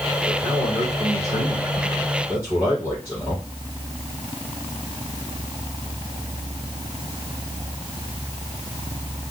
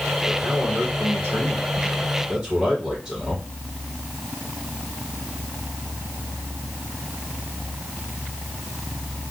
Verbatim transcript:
hell on earth from the train? That's what I'd like to know.